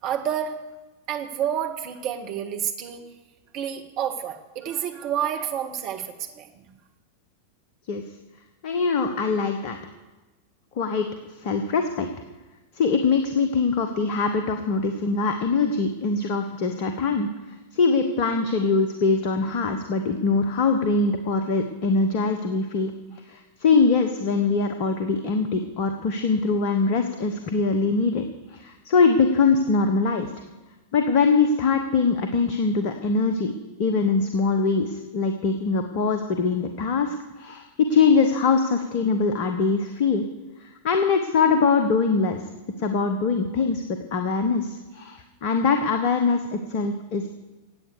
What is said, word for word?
other and what we can realistically offer. It is a quiet form self-explained. Yes, and you know, I like that. Quite self respect. See, it makes me think of the habit of noticing our energy instead of just our time. See, we plan schedules based on hours but ignore how drained or re- energized we feel. Saying yes when we are already empty or pushing through when rest is clearly needed. So it becomes normalized. But when we start paying attention to the energy, even in small ways, like taking a pause between the tasks, it changes how sustainable our days feel. I mean, it's not about doing less, it's about doing things with awareness. And that awareness itself is